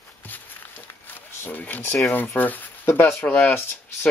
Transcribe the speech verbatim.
So we can save them for the best for last. So